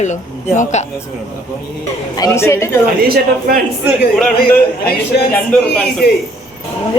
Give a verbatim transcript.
അനീഷേട്ടൻ